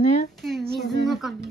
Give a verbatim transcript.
ね。うん、水の中に。